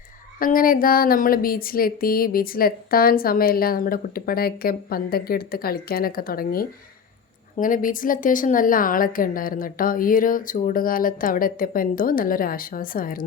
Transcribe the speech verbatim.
അങ്ങനെ ഇതാ നമ്മൾ ബീച്ചിലെത്തി. ബീച്ചിലെത്താൻ സമയമില്ല. നമ്മുടെ കുട്ടിപ്പടയൊക്കെ പന്തൊക്കെ എടുത്ത് കളിക്കാനൊക്കെ തുടങ്ങി. അങ്ങനെ ബീച്ചിൽ അത്യാവശ്യം നല്ല ആളൊക്കെ ഉണ്ടായിരുന്നു കേട്ടോ. ഈ ഒരു ചൂട് കാലത്ത് അവിടെ എത്തിയപ്പോൾ എന്തോ നല്ലൊരു ആശ്വാസമായിരുന്നു.